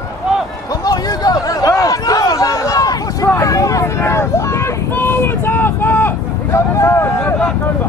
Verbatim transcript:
Come on, you go! Go, go, go! Forwards, Arthur! He's on his own, go back over!